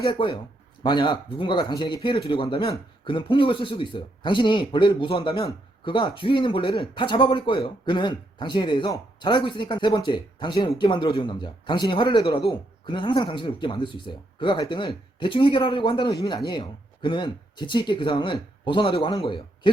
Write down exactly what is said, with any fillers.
할 거예요. 만약 누군가가 당신에게 피해를 주려고 한다면 그는 폭력을 쓸 수도 있어요. 당신이 벌레를 무서워한다면 그가 주위에 있는 벌레를 다 잡아버릴 거예요. 그는 당신에 대해서 잘 알고 있으니까. 세 번째, 당신을 웃게 만들어주는 남자. 당신이 화를 내더라도 그는 항상 당신을 웃게 만들 수 있어요. 그가 갈등을 대충 해결하려고 한다는 의미는 아니에요. 그는 재치있게 그 상황을 벗어나려고 하는 거예요.